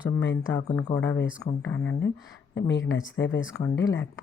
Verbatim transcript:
కొంచెం మెంతాకును కూడా వేసుకుంటానండి. మీకు నచ్చితే వేసుకోండి, లేకపోతే